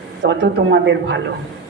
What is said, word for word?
তত তোমাদের ভালো।